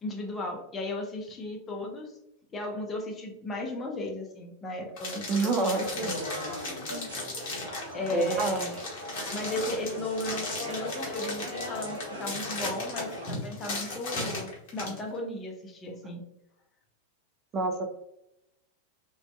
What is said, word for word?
individual. E aí eu assisti todos, e alguns eu assisti mais de uma vez, assim, na época. Nossa! É, mas esse, esse novo, eu não consigo muito falando que tá muito bom, mas também tá muito... dá muita agonia assistir, assim. Nossa,